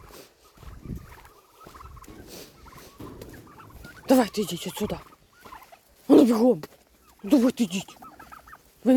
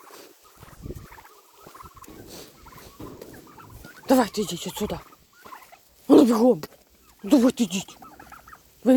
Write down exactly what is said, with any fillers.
Давайте йдіть отсюда. Ну бігом. Давайте йдіть.